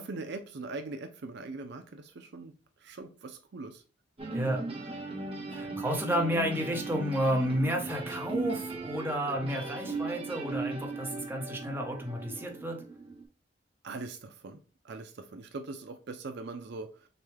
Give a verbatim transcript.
für 'ne App, so 'ne eigene App für meine eigene Marke, das wäre schon schon was Cooles. Ja. Brauchst du da mehr in die Richtung, ähm, mehr Verkauf oder mehr Reichweite oder einfach, dass das Ganze schneller automatisiert wird? Alles davon, alles davon. Ich glaube, das ist auch besser, wenn man so